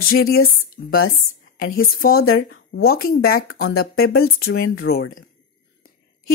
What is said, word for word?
luxurious bus and his father walking back on the pebble-strewn road.